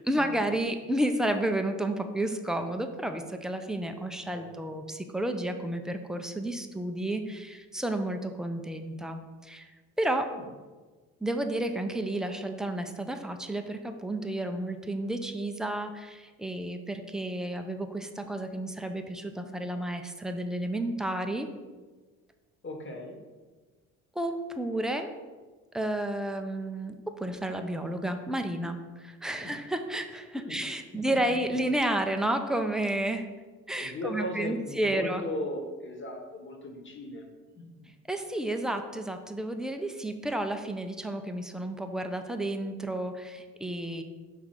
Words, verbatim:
Magari mi sarebbe venuto un po' più scomodo, però visto che alla fine ho scelto psicologia come percorso di studi, sono molto contenta. Però devo dire che anche lì la scelta non è stata facile perché appunto io ero molto indecisa e perché avevo questa cosa che mi sarebbe piaciuta fare la maestra delle elementari, oppure, ehm, oppure fare la biologa marina. Direi lineare, no, come come pensiero. Eh sì, esatto, esatto, devo dire di sì, però alla fine diciamo che mi sono un po' guardata dentro e